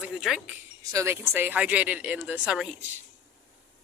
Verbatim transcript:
the drink so they can stay hydrated in the summer heat.